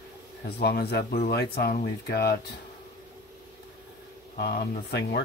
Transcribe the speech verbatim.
As long as that blue light's on, we've got um, the thing working.